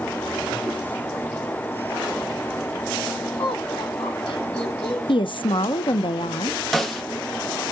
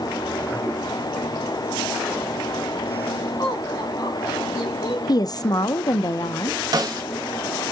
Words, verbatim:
He is smaller than the lamb.